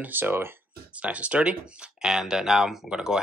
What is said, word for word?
so it's nice and sturdy. And uh, now I'm going to go ahead